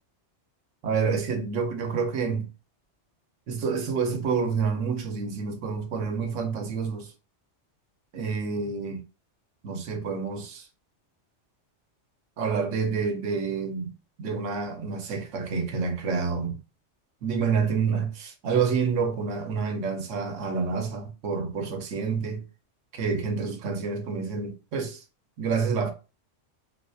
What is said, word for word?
A ver, es que yo, yo creo que esto, esto, esto puede evolucionar mucho si, si nos podemos poner muy fantasiosos. Eh, no sé, podemos hablar de, de, de, de una, una secta que, que hayan creado. Imagínate una- algo así en loco, una, una venganza a la NASA por, por su accidente, que, que entre sus canciones comiencen, pues, gracias a la